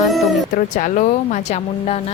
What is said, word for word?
તો મિત્રો ચાલો માં ચામુંડાના